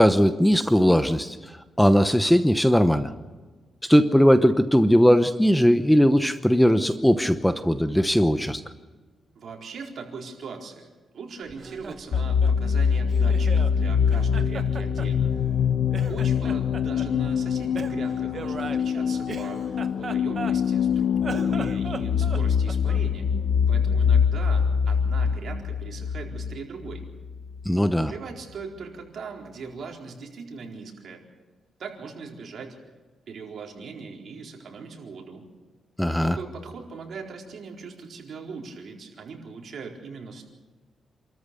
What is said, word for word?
показывает низкую влажность, а на соседней все нормально. Стоит поливать только ту, где влажность ниже, или лучше придерживаться общего подхода для всего участка? Вообще в такой ситуации лучше ориентироваться на показания датчиков для каждой грядки отдельно. Почва даже на соседних грядках может отличаться по водоемности, структуре и скорости испарения. Поэтому иногда одна грядка пересыхает быстрее другой. Ну да. Поливать стоит только там, где влажность действительно низкая. Так можно избежать переувлажнения и сэкономить воду. Ага. Такой подход помогает растениям чувствовать себя лучше, ведь они получают именно